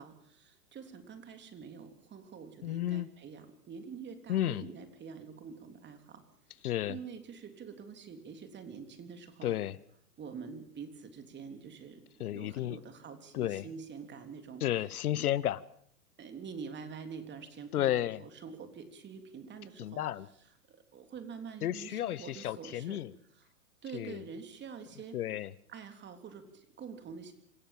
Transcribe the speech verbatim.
就算刚开始没有，婚后我觉得应该嗯。培养，年龄越大越应嗯。该培养一个共同的爱好。因是。为就是这个东西，也许在年轻的时候，对。我们彼此之间就是是，有很多一定的好奇、新对，鲜感，那种是，新鲜感。呃，腻腻歪歪那段时间过了以后，对。生活变趋于平淡的时候，平淡。呃，会慢慢其实因为需要一些生活的小琐事甜蜜，对对，去人需要一些对。爱好或者共同的一些